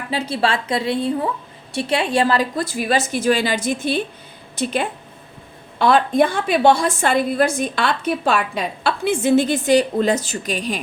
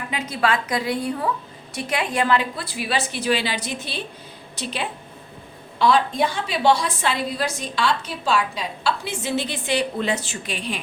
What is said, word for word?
Partner की बात कर रही हूँ, ठीक है। ये हमारे कुछ व्यूअर्स की जो एनर्जी थी, ठीक है। और यहाँ पे बहुत सारे व्यूअर्स जी आपके पार्टनर अपनी ज़िंदगी से उलझ चुके हैं।